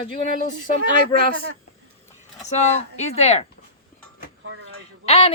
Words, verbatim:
You're gonna lose some eyebrows. So it's there. And